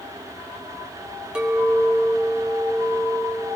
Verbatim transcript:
(no speech)